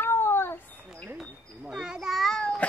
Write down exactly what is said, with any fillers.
Paus. Paus.